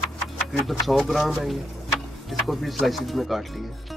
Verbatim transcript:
करीबन सौ ग्राम है ये, इसको भी स्लाइसिस में काट लिए।